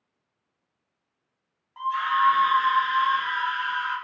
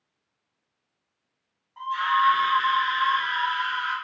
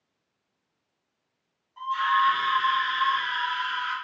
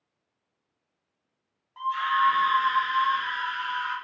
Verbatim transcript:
(no speech)